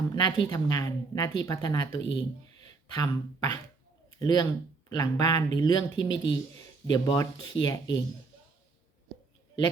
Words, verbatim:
หน้าที่ทำงานหน้าที่พัฒนาตัวเองทำปะเรื่องหลังบ้านหรือเรื่องที่ไม่ดีเดี๋ยวบอสเคลียร์เอง